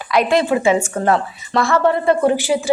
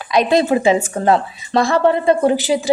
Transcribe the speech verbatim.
అయితే ఇప్పుడు తెలుసుకుందాం. మహాభారత కురుక్షేత్ర